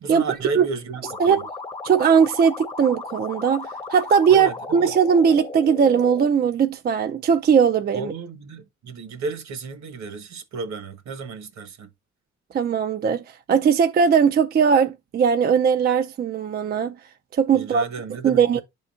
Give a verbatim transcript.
Bu Ya sana acayip bir özgüven katıyor. hep çok anksiyetiktim bu konuda. Hatta bir ara Evet, evet. anlaşalım, birlikte gidelim, olur mu? Lütfen. Çok iyi olur benim için. Olur. Gide- gide- Gideriz, kesinlikle gideriz. Hiç problem yok. Ne zaman istersen. Tamamdır. Ay, teşekkür ederim. Çok iyi yani öneriler sundun bana. Çok mutlu Rica ederim. Ne oldum. demek? Deneyim.